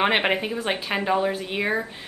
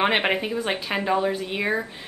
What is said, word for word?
on it, but I think it was like ten dollars a year.